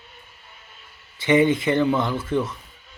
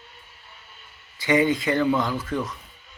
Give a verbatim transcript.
Tehlikeli mahluk yok.